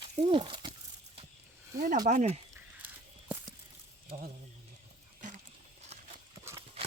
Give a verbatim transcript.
오, 얘나 많네. 나가 나가.